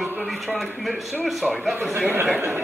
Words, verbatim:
was bloody trying to commit suicide. That was the only thing.